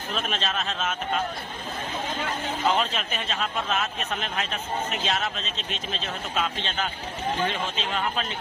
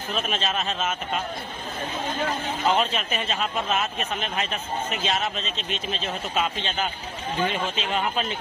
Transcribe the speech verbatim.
खूबसूरत नज़ारा है रात का। और चलते हैं जहाँ पर रात के समय भाई दस से ग्यारह बजे के बीच में जो है तो काफ़ी ज़्यादा भीड़ होती है, वहाँ पर